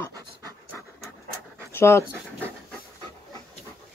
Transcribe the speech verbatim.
刷子